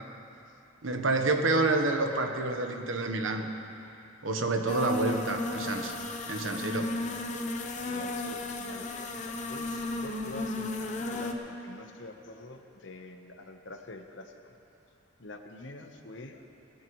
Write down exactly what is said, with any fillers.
Me pareció peor el de los partidos del Inter de Milán, o sobre todo la vuelta en San, en San Siro. No estoy de acuerdo del arbitraje del clásico. La primera fue